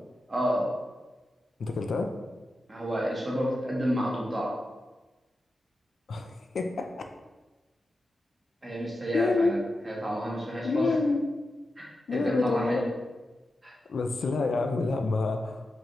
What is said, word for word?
اه. انت اكلتها؟ هو الشوربه بتتقدم مع ضفدعه. هي مش سيئه جامد. فعلا، هي طعمها مش وحش خالص. جامد. هي بجد جامد طعمها حلو. والله. بس لا يا عم، لا، ما